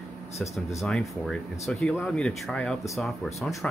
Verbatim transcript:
system designed for it. And so he allowed me to try out the software. So I'm trying